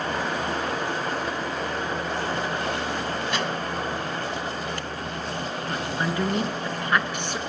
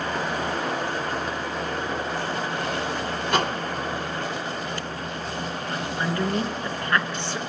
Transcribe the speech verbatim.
Underneath the packed